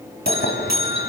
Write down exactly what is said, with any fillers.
(no speech)